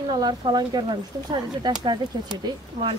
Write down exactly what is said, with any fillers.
Binalar falan görmemiştim. Sadece derslerde keçirdik.